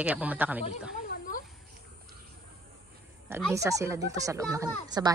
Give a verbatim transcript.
Kaya pumunta kami dito. Nag-misa sila dito sa loob ng sa bahay.